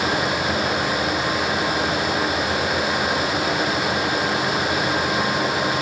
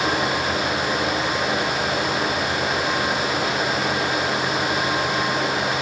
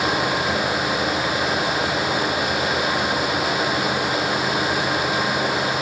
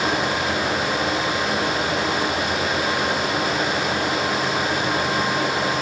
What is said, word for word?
(no speech)